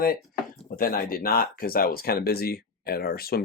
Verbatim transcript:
it, but then I did not because I was kind of busy at our swim